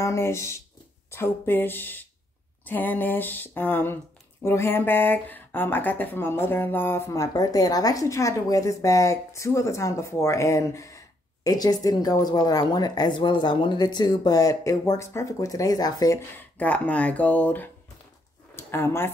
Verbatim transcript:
brownish, taupish, tannish um, little handbag. Um, I got that from my mother-in-law for my birthday. And I've actually tried to wear this bag two other times before, and it just didn't go as well as I wanted, as well as I wanted it to, but it works perfect with today's outfit. Got my gold, uh, my